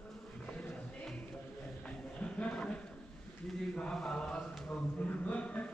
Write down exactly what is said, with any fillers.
Đi đi vào vào vào nước